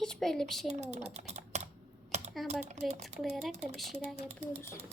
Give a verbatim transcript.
Hiç böyle bir şeyim olmadı. Ha bak buraya tıklayarak da bir şeyler yapıyoruz.